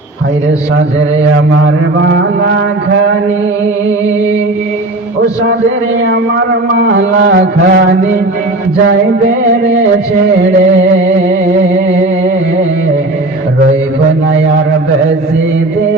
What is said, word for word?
হায়রে সাধের আমার মালা খানি, ও সাধের আমার মালা খানি যাইবে রে ছেড়ে, রইব না আর বেশি দিন।